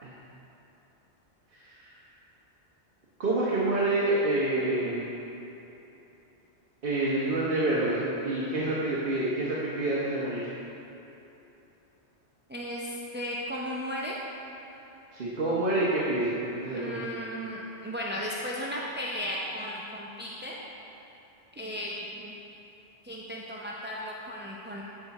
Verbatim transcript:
¿Cómo es que muere eh, el Duende Verde? ¿Y qué es lo que le pide? ¿Qué es lo que pide antes de morir? Este, ¿cómo muere? Sí, ¿cómo muere y qué pide antes de morir? Mm, bueno, después de una pelea con, con Peter, eh, que intentó matarlo con, con